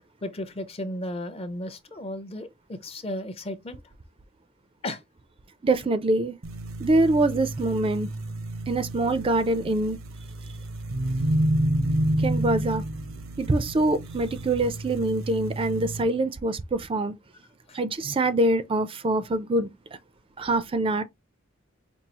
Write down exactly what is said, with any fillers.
but reflection uh, amidst all the ex- uh, excitement. Definitely. There was this moment in a small garden in Kenwaza. It was so meticulously maintained and the silence was profound. I just sat there uh, for, for a good half an hour.